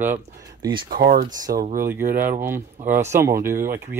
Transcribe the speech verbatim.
up. These cards sell really good out of them. Uh, some of them do. Like if you